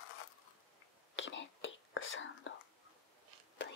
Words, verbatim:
キネティックサウンド ブイ